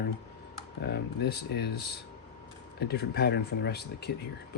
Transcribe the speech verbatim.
Um, this is a different pattern from the rest of the kit here.